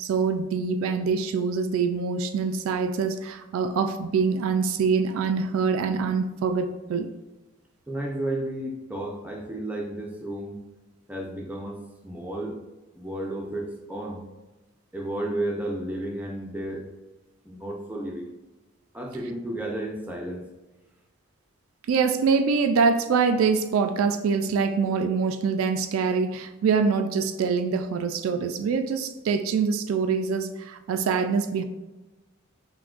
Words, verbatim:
so deep, and they shows us the emotional sides us, uh, of being unseen, unheard, and unforgettable. Tonight, while we talk, I feel like this room has become a small world of its own, a world where the living and the not so living are sitting together in silence. Yes, maybe that's why this podcast feels like more emotional than scary. We are not just telling the horror stories, we are just touching the stories as a sadness behind.